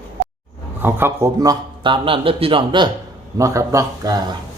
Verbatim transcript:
เอาครับผมเนาะตามนั้นได้พี่น้องเด้อเนาะครับเนาะกา